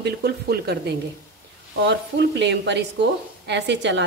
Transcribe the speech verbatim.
बिल्कुल फुल कर देंगे और फुल फ्लेम पर इसको ऐसे चला